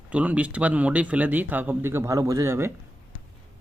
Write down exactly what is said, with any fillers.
চলুন বৃষ্টিপাত মোডেই ফেলে দিই, তা সব দিকে ভালো বোঝা যাবে।